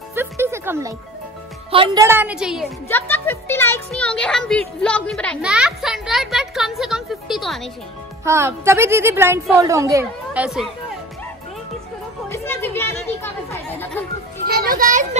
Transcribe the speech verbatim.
Fifty से कम like, hundred आने चाहिए। जब तक फिफ्टी लाइक्स नहीं होंगे हम व्लॉग नहीं बनाएंगे। मैक्स हंड्रेड बट कम से कम फिफ्टी तो आने चाहिए। हाँ तभी दीदी ब्लाइंड फोल्ड होंगे ऐसे। इसमें दिव्या दीदी का भी फायदा है। Hello guys.